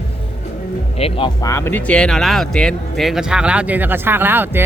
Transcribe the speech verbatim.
เอ็กออกขวามาที่เจนเอาแล้วเจนเจนกระชากแล้วเจนจะกระชากแล้วเจน